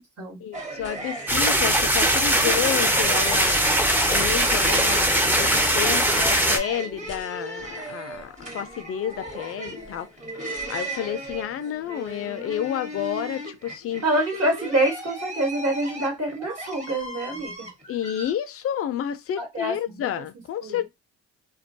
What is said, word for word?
So Isso, absurdo, você tá perigoso, ela aumenta a pele, da a a flacidez da pele e tal. Aí eu falei assim, ah não, eu, eu agora, tipo assim... Falando em flacidez, com certeza deve ajudar a ter nas rugas, né, amiga? Isso, uma certeza, com certeza.